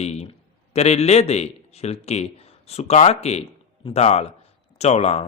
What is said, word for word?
ਕਰੇਲੇ ਦੇ ਛਿਲਕੇ ਸੁਕਾ ਕੇ ਦਾਲ ਚੌਲਾਂ